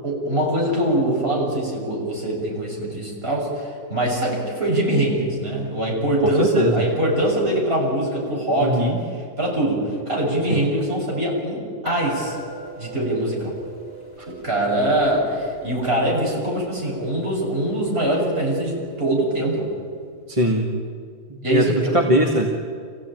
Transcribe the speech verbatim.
Uma coisa que eu falo, não sei se você tem conhecimento disso e tal, mas sabe que foi Jimi Hendrix, né? A importância, a importância dele pra música, pro rock, pra tudo. Cara, Jimi Hendrix não sabia um ais de teoria musical. O cara... E o cara é visto como, tipo assim, um dos, um dos maiores guitarristas de todo o tempo. Sim. E aí, de cabeça.